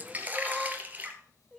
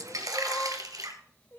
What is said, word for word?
(no speech)